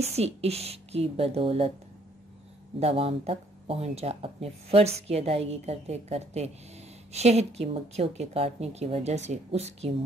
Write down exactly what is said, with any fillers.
इसी इश्क की बदौलत दवाम तक पहुंचा। अपने फ़र्ज की अदायगी करते करते शहद की मक्खियों के काटने की वजह से उसकी